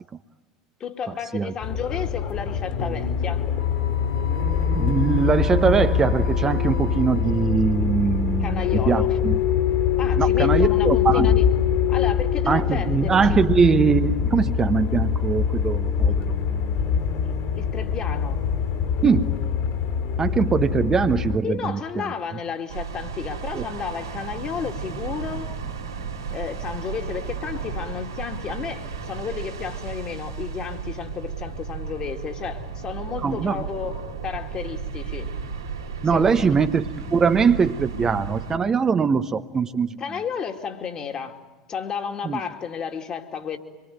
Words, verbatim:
Tutto a Ma base sì, di anche- Sangiovese o con la ricetta vecchia? La ricetta vecchia perché c'è anche un pochino di, di Canaiolo. bianco. Ah, ci No, mettono una canaiolo, ma puntina di... Allora, perché devo anche di, anche perderci? di... come si chiama il bianco, quello povero? Il Trebbiano. Mm, Anche un po' di Trebbiano ci Sì, vorrebbe no, ci mischiare. andava nella ricetta antica, però ci andava il canaiolo sicuro, eh, Sangiovese, perché tanti fanno il Chianti, a me sono quelli che piacciono di meno, i Chianti cento per cento Sangiovese, cioè sono molto No, no, poco caratteristici, no, lei ci secondo me. mette sicuramente il Trebbiano, il canaiolo non lo so, non sono Il sicuro. canaiolo è sempre nera, ci andava una Mm. parte nella ricetta, quella